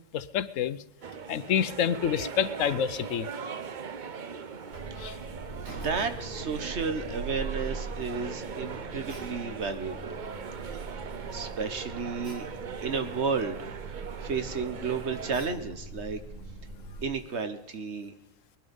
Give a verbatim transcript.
perspectives and teach them to respect diversity. That social awareness is incredibly valuable, especially in a world facing global challenges like inequality,